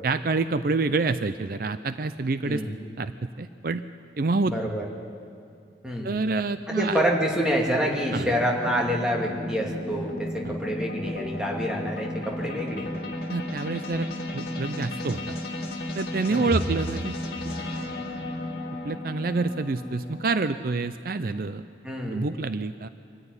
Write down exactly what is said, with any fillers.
त्या काळी कपडे वेगळे असायचे जरा. आता काय सगळीकडे हं. सारखंच आहे. पण तेव्हा होतं. बरोबर. हं. तर अ, आणि त्या फरक दिसून यायचा ना, की शहरातनं आलेला व्यक्ती असतो, त्याचे कपडे वेगळे आणि गावी राहणाऱ्याचे कपडे वेगळे. हां, त्यावेळेस जरा फरक जास्त होता. तर त्याने ओळखलं, "अरे, कुठल्या चांगल्या घरचा दिसतोयस, मग का रडतोयस? काय झालं? भूक हं. लागली का?"